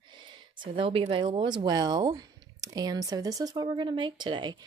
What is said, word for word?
So they'll be available as well. And so this is what we're going to make today.